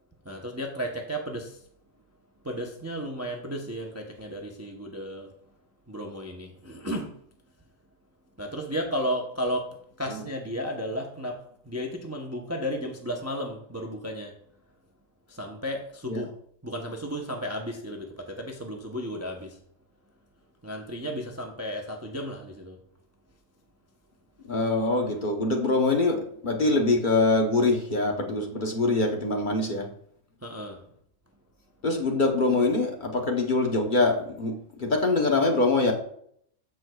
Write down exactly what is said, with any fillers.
Nah terus dia kreceknya pedes, pedesnya lumayan pedes sih yang kreceknya dari si gudeg Bromo ini. Nah terus dia kalau kalau khasnya dia adalah kenapa dia itu cuma buka dari jam sebelas malam baru bukanya sampai subuh, ya. Bukan sampai subuh, sampai habis ya lebih tepatnya, tapi sebelum subuh juga udah habis. Ngantrinya bisa sampai satu jam lah di situ. Oh gitu. Gudeg Bromo ini berarti lebih ke gurih ya, pedes pedes gurih ya ketimbang manis ya. Uh-uh. Terus gudeg Bromo ini apakah dijual di Jogja? Kita kan dengar namanya Bromo ya.